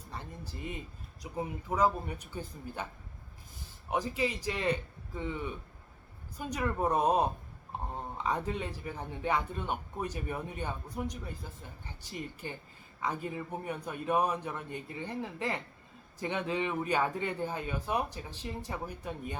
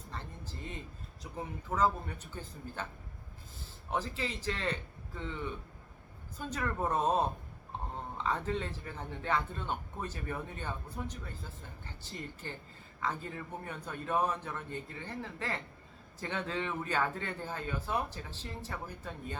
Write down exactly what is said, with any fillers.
아닌지 조금 돌아보면 좋겠습니다. 어저께 이제 그 손주를 보러 어, 아들네 집에 갔는데 아들은 없고 이제 며느리하고 손주가 있었어요. 같이 이렇게 아기를 보면서 이런저런 얘기를 했는데 제가 늘 우리 아들에 대하여서 제가 시행착오 했던 이야기